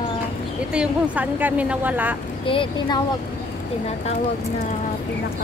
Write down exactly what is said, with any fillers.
Uh, ito yung kung saan kami nawala. Eh, tinawag, tinatawag na pinaka